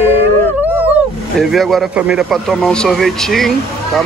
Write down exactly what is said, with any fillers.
Levei agora a família pra tomar um sorvetinho. Tá